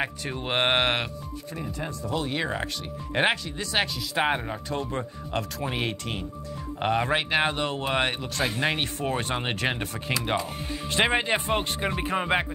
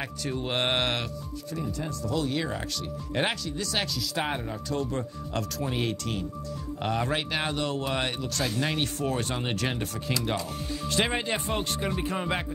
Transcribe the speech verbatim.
back to uh, it's pretty intense. The whole year, actually. And actually, this actually started October of twenty eighteen. Uh, right now, though, uh, it looks like ninety-four is on the agenda for King Doll. Stay right there, folks. Going to be coming back with